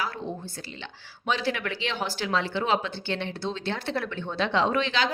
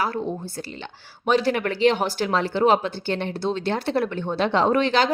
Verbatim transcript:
ಯಾರೂ ಊಹಿಸಿರಲಿಲ್ಲ. ಮರುದಿನ ಬೆಳಗ್ಗೆ ಹಾಸ್ಟೆಲ್ ಮಾಲೀಕರು ಆ ಪತ್ರಿಕೆಯನ್ನು ಹಿಡಿದು ವಿದ್ಯಾರ್ಥಿಗಳ ಬಳಿ ಹೋದಾಗ ಅವರು ಈಗಾಗಲೇ